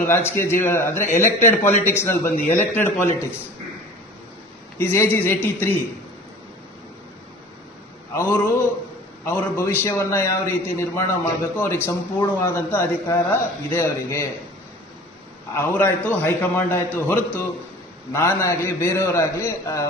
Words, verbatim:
ರಾಜಕೀಯ ಜೀವ ಅಂದ್ರೆ ಎಲೆಕ್ಟೆಡ್ ಪಾಲಿಟಿಕ್ಸ್ ನಲ್ಲಿ ಬಂದಿ elected politics is age is eighty three. ಅವರು ಅವರ ಭವಿಷ್ಯವನ್ನ ಯಾವ ರೀತಿ ನಿರ್ಮಾಣ ಮಾಡಬೇಕು ಅವ್ರಿಗೆ ಸಂಪೂರ್ಣವಾದಂತ ಅಧಿಕಾರ ಇದೆ. ಅವರಿಗೆ ಅವರಾಯ್ತು ಹೈಕಮಾಂಡ್ ಆಯ್ತು ಹೊರತು ನಾನಾಗ್ಲಿ ಬೇರೆಯವರಾಗ್ಲಿ